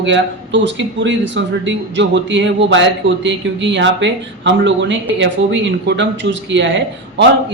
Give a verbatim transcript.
गया तो उसकी पूरी रिस्पॉन्सिबिलिटी जो होती है वो बायर की होती है, क्योंकि यहाँ पे हम लोगों ने एफ ओ बी इनकोडम चूज़ किया है और